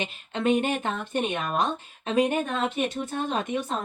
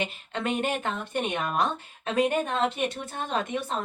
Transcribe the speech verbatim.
အမေနဲ့သားဖြစ်နေတာပါအမေနဲ့သားအဖြစ်ထူးခြားစွာတရုပ်ဆောင်